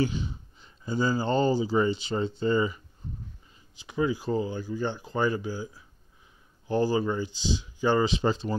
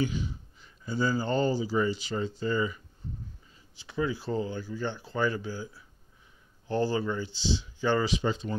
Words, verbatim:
and then all the grates right there. It's pretty cool. Like, we got quite a bit. All the grates. You gotta respect the ones